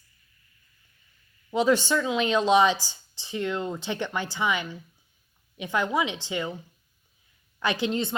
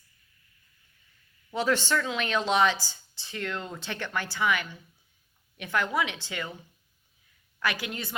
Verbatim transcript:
Well, there's certainly a lot to take up my time if I wanted to. I can use my